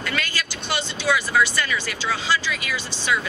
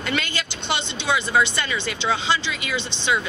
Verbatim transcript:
and may have to close the doors of our centers after one hundred years of service.